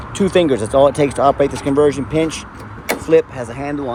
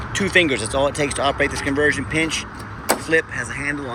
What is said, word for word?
Two fingers, that's all it takes to operate this conversion. Pinch, flip, has a handle on